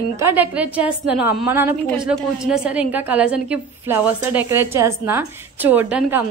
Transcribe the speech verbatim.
ఇంకా డెకరేట్ చేస్తున్నాను. అమ్మ నాన్న పూజలో కూర్చున్నా సరే ఇంకా కలర్స్ అనికి ఫ్లవర్స్ తో డెకరేట్ చేస్తున్నా. చూడడానికి